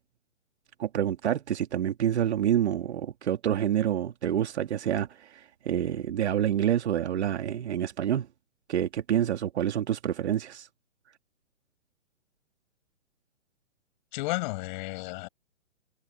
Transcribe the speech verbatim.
O preguntarte si también piensas lo mismo o qué otro género te gusta, ya sea eh, de habla inglés o de habla eh, en español. ¿Qué, qué piensas o cuáles son tus preferencias? Sí, bueno,